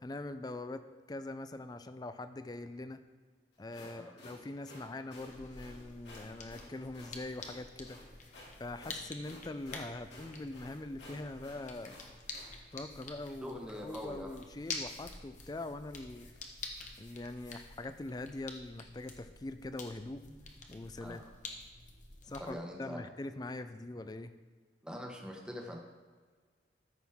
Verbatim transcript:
هنعمل بوابات كذا مثلا عشان لو حد جاي لنا، آه لو في ناس معانا برضو نأكلهم ازاي وحاجات كده. فحاسس ان انت اللي هتقوم بالمهام اللي فيها بقى طاقة بقى وشيل وحط وبتاع، وانا اللي يعني الحاجات الهادية اللي محتاجة تفكير كده وهدوء وسلام. صح طب ولا يعني انت انت مختلف معايا في دي ولا ايه؟ لا انا مش مختلف، انا